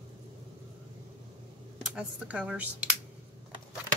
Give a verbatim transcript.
That's the colors.